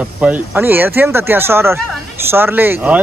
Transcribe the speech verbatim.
अनि हेर्थ्यो नि त त्यहाँ सर सरले